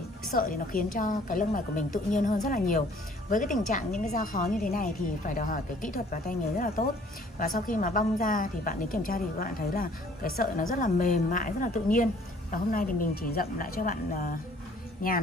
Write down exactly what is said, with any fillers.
sợi thì nó khiến cho cái lông mày của mình tự nhiên hơn rất là nhiều. Với cái tình trạng những cái da khó như thế này thì phải đòi hỏi cái kỹ thuật và tay nghề rất là tốt. Và sau khi mà bong ra thì bạn đến kiểm tra thì các bạn thấy là cái sợi nó rất là mềm mại, rất là tự nhiên. Và hôm nay thì mình chỉ rộng lại cho bạn uh, nhàn